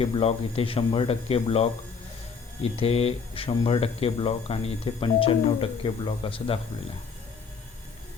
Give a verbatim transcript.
Block, इथे शंभर टक्के ब्लॉक, इथे शंभर टक्के ब्लॉक आणि इथे पंच्याण्णव टक्के ब्लॉक असं दाखवलेलं आहे.